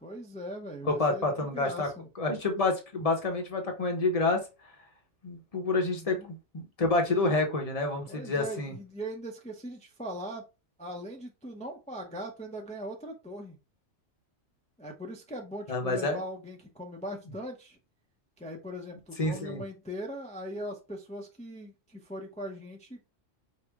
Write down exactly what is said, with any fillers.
Pois é, velho, vai Para ser tu não gastar. palhaço. A gente basic- basicamente vai estar comendo de graça por por a gente ter, ter batido o recorde, né? Vamos Pois dizer é, assim. e, e eu ainda esqueci de te falar, além de tu não pagar, tu ainda ganha outra torre. É por isso que é bom, Ah, tipo, mas levar é. alguém que come bastante, que aí, por exemplo, tu Sim, come uma sim. inteira, aí as pessoas que, que forem com a gente